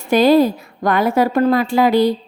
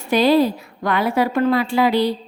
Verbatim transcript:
వాళ్ళ తరపున మాట్లాడి